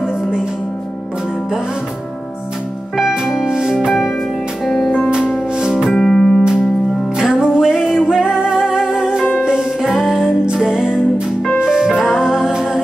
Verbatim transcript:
with me on their backs. Come away where they can't stand.